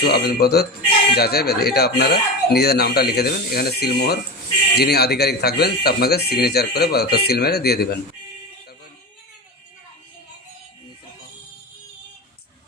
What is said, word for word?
আবেদনপত্র যাচাই ব্যাধি, এটা আপনারা নিজেদের নামটা লিখে দেবেন। এখানে সিলমোহর যিনি আধিকারিক থাকবেন আপনাকে সিগনেচার করে বা সিল মেরে দিয়ে দেবেন।